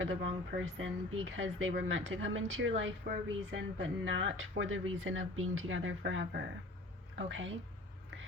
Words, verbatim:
the wrong person, because they were meant to come into your life for a reason, but not for the reason of being together forever. Okay?